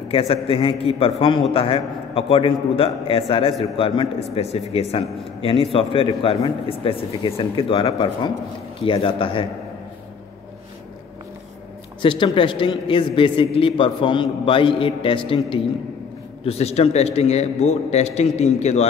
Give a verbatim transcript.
कह सकते हैं कि परफॉर्म होता है according to the S R S requirement specification, यानी सॉफ्टवेयर रिक्वायरमेंट स्पेसिफिकेशन के द्वारा परफॉर्म किया जाता है। System testing is basically performed by A testing team. जो सिस्टम टेस्टिंग है वो टेस्टिंग टीम के द्वारा